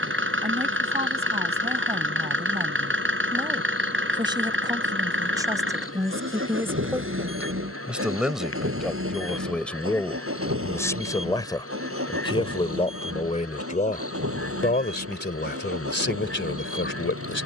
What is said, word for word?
and make her father's house her home while in London? No, for she had confidently trusted in his keeping his appointment. Mister Lindsay picked up Gilverthwaite's will and the Smeaton letter and carefully locked them away in his drawer. Saw the Smeaton letter and the signature of the first witness